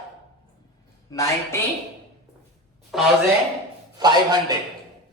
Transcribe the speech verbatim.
ninety thousand five hundred.